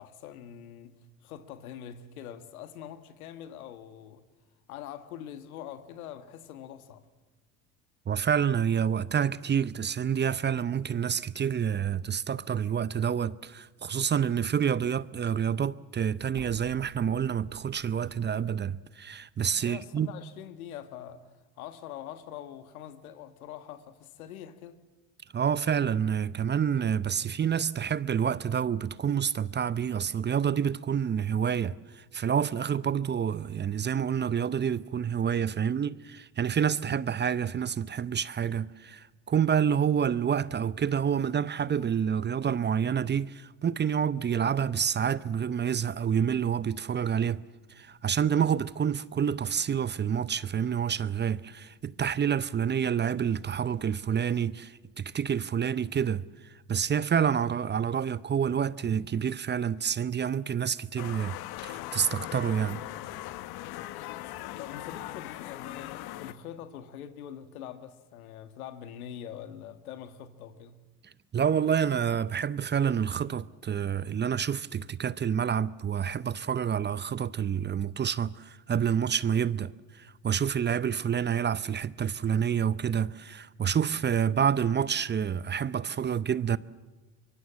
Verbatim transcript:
احسن خطة اتعملت كده، بس اسمع ماتش كامل او العب كل اسبوع او كده بحس الموضوع صعب. وفعلا هي وقتها كتير، تسعين دقيقة فعلا ممكن ناس كتير آه، تستكتر الوقت دوت. خصوصا ان في رياضيات آه، رياضات آه، تانية زي ما احنا ما قلنا ما بتاخدش الوقت ده ابدا. بس هي السلة عشرين دقيقة، ف عشرة وعشرة وخمس دقايق وقت راحة، ففي السريع كده. اه فعلا، آه، كمان آه، بس في ناس تحب الوقت ده وبتكون مستمتعة بيه. اصل الرياضة دي بتكون هواية في الاول وفي الاخر برضو، يعني زي ما قلنا الرياضة دي بتكون هواية، فاهمني؟ يعني في ناس تحب حاجة، في ناس ما تحبش حاجة. كون بقى اللي هو الوقت او كده، هو مادام حابب الرياضة المعينة دي ممكن يقعد يلعبها بالساعات من غير ما يزهق او يمل وهو بيتفرج عليها، عشان دماغه بتكون في كل تفصيلة في الماتش، فاهمني؟ وهو شغال التحليلة الفلانية، اللعيب التحرك الفلاني، التكتيك الفلاني كده. بس هي فعلا على على رأيك هو الوقت كبير فعلا، تسعين دقيقة ممكن ناس كتير تستكتره يعني. طب انت ليك في ال- يعني في الخطط والحاجات دي، ولا بتلعب بس؟ يعني بتلعب بالنية ولا بتعمل خطة وكده؟ لا والله انا بحب فعلا الخطط، آه، اللي انا اشوف تكتيكات الملعب واحب اتفرج على خطط المطوشة قبل الماتش ما يبدأ، واشوف اللاعب الفلاني هيلعب في الحتة الفلانية وكده. واشوف آه، بعد الماتش آه، احب اتفرج جدا